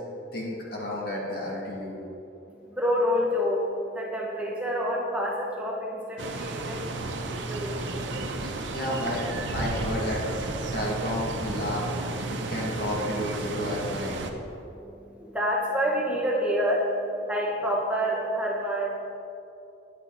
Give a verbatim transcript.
think around at the altitude. Bro, don't joke. The temperature on passes drop instantly Yeah, man, I heard that cell phones laugh can drop below zero at night. That's why we need a gear like proper thermal